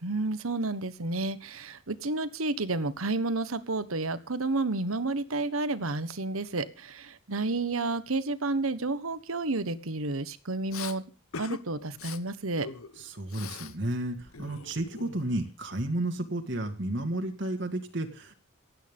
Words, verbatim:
うん、そうなんですね。うちの地域でも買い物サポートや子ども見守り隊があれば安心です。ライン や掲示板で情報共有できる仕組みもあると助かります。そうですよね。あの地域ごとに買い物サポートや見守り隊ができて、